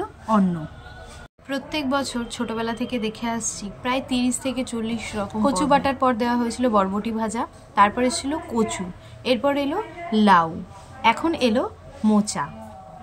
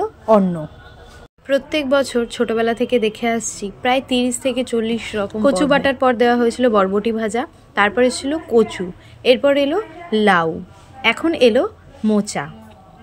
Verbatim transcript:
অন্ন। প্রত্যেক বছর ছোটবেলা থেকে দেখে আসছি প্রায় তিরিশ থেকে চল্লিশ রকম। কচু বাটার পর দেওয়া হয়েছিল বরবটি ভাজা, তারপর এসেছিল কচু, এরপর এলো লাউ, এখন এলো মোচা।